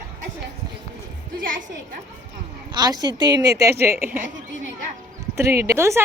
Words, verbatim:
तुझे असे आहे का? असे तीन आहे त्याचे. तीन आहे का? Three day.